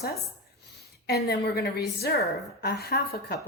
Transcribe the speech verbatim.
And then we're going to reserve a half a cup